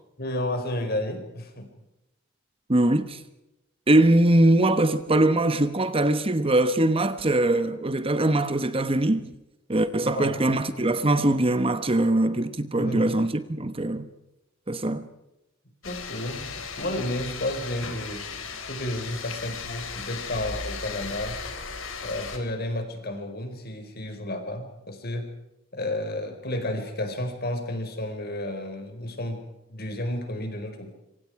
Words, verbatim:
Le on va se regarder. Oui, oui. Et moi, principalement, je compte aller suivre euh, ce match, euh, aux États, un match aux États-Unis. Euh, ça peut être un match de la France ou bien un match euh, de l'équipe de Mhm. l'Argentine. Donc, euh, c'est ça. Ok. Moi, le je pense bien que faut que je fasse un tour, peut-être pas au Canada, euh, pour regarder un match du Cameroun si, si ils jouent là-bas. Parce que euh, pour les qualifications, je pense que nous sommes, euh, nous sommes deuxième ou premier de notre groupe.